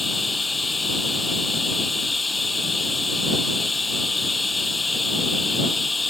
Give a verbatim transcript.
(no speech)